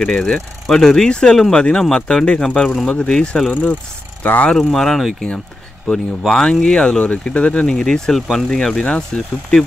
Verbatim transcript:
கிடையாது. பட் ரீசேலும் பார்த்தீங்கன்னா மற்ற வண்டியை கம்பேர் பண்ணும்போது ரீசேல் வந்து தாறுமாறான விற்கிங்க. இப்போ நீங்கள் வாங்கி அதில் ஒரு கிட்டத்தட்ட நீங்கள் ரீசேல் பண்ணுறீங்க அப்படின்னா ஃபிஃப்டி